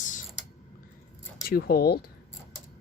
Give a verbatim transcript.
to hold.